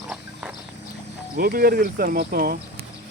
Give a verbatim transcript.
గోపి గారు తెలుస్తారు మొత్తం.